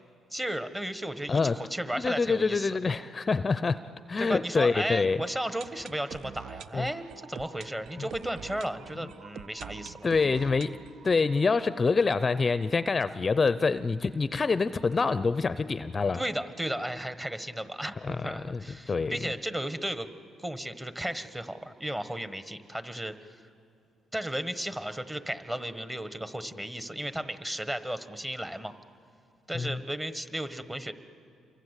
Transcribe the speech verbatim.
劲儿了。那个游戏我觉得一口气玩下来才有意思，对对对对对对对吧？你说，哎，我上周为什么要这么打呀？哎，这怎么回事？你就会断片了，你觉得嗯没啥意思了。对，就没对你要是隔个两三天，你先干点别的，再你就你看见能存到，你都不想去点它了。对的，对的，哎，还开个新的吧。嗯，对。并且这种游戏都有个共性，就是开始最好玩，越往后越没劲。它就是，但是文明七好像说就是改了文明六这个后期没意思，因为它每个时代都要重新来嘛。但是文明六就是滚雪。